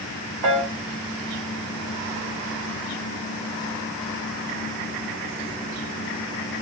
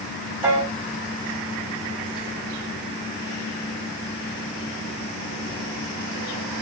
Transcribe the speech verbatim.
(no speech)